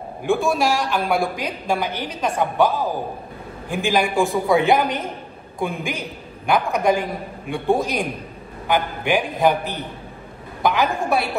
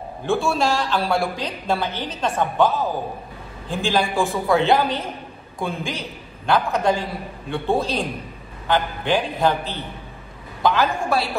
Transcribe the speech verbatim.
Luto na ang malupit na mainit na sabaw. Hindi lang ito super yummy, kundi napakadaling lutuin at very healthy. Paano ko ba ito